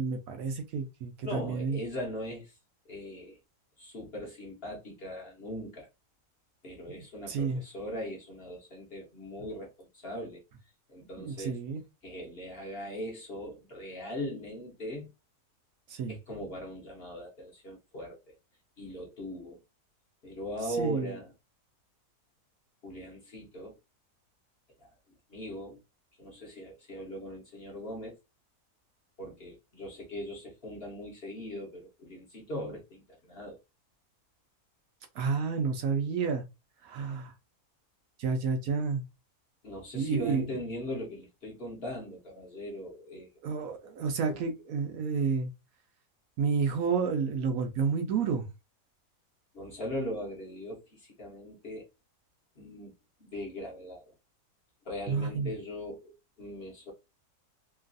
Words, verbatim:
me parece que, que, que No, también... ella no es eh, súper simpática nunca, pero es una Sí, profesora y es una docente muy responsable. Entonces, sí, que le haga eso realmente es sí, como para un llamado de atención fuerte. Y lo tuvo. Pero sí, ahora, Juliancito, el amigo, yo no sé si, si habló con el señor Gómez, porque yo sé que ellos se juntan muy seguido, pero Juliancito ahora está internado. ah, no sabía. Ah, ya, ya, ya. No sé si Y, va y, entendiendo lo que le estoy contando, caballero. Eh, o, o sea que eh, eh, mi hijo lo golpeó muy duro. Gonzalo lo agredió físicamente mm, de gravedad. Ay, Realmente yo me, sor-